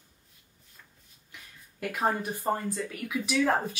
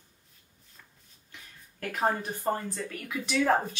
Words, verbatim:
It kind of defines it, but you could do that with